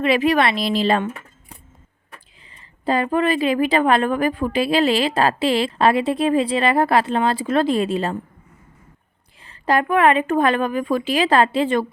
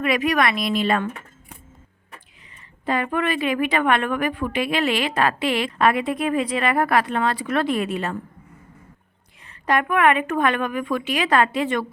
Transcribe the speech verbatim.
Gravy বানিয়ে নিলাম। তারপর ওই গ্রেভিটা ভালোভাবে ফুটে গেলে তাতে আগে থেকে ভেজে রাখা কাতলা মাছগুলো দিয়ে দিলাম। তারপর আর একটু ভালোভাবে ফুটিয়ে তাতে যোগ